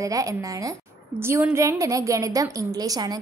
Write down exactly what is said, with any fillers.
എന്നാണ്. ജൂൺ രണ്ടിന് ഗണിതം ഇംഗ്ലീഷ് ആണ്.